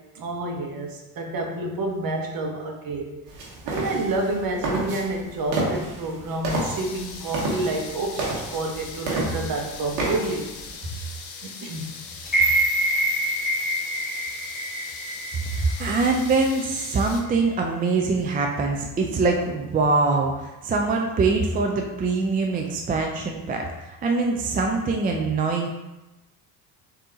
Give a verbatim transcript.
Oh, yes, the W for Master again. And I love imagining an exhausted programmer sipping coffee like, oops, forget to let the laptop fully. And when something amazing happens, it's like wow, someone paid for the premium expansion pack. And when something annoying